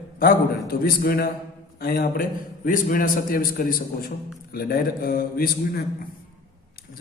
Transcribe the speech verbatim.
ભાગ ઉડાડે તો વીસ ગુણ્યા અહીંયા આપણે વીસ ગુણ્યા સત્યાવીસ કરી શકો છો, એટલે ડાયરેક્ટ વીસ ગુણ્યા